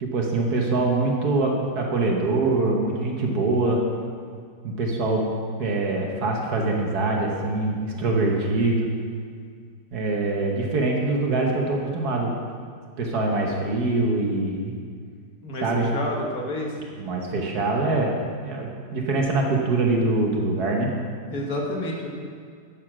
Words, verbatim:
Tipo assim, um pessoal muito ac- acolhedor, muito gente boa, um pessoal é, fácil de fazer amizade, assim, extrovertido. É diferente dos lugares que eu tô acostumado. O pessoal é mais frio e, Mais sabe, fechado, talvez? mais fechado. É, é a diferença na cultura ali do, do lugar, né? Exatamente.